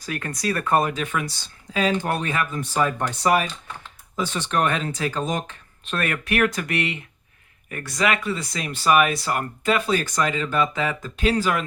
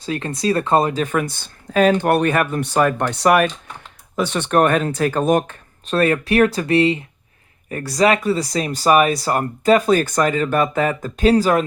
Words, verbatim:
So you can see the color difference. And while we have them side by side, let's just go ahead and take a look. So they appear to be exactly the same size. So I'm definitely excited about that. The pins are